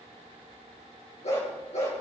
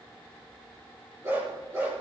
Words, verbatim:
(no speech)